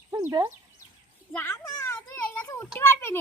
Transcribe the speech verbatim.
দে জানা তুই এই গাছে উঠতে পারবি না